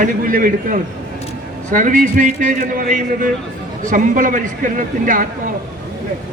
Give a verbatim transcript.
ആനുകൂല്യം എടുക്കണം. Service weightage എന്ന് പറയുന്നത് ശമ്പള പരിഷ്കരണത്തിന്റെ ആത്മാവ്.